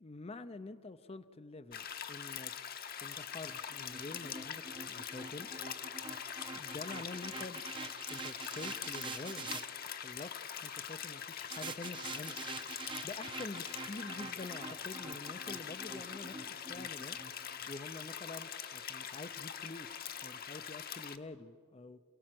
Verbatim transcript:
معنى ان انت وصلت الليفل انك تنتحر من غير ما يبقى عندك مشاكل، ده معناه ان انت انت وصلت للغاية، انت خلصت، انت شايف ان مفيش حاجة تانية تتعمل. ده احسن بكتير جدا اعتقد من الناس اللي برضه بيعملوا نفس الفعل ده وهم مثلا عشان مش عايز يجيب فلوس او مش عايز ياكل ولاده او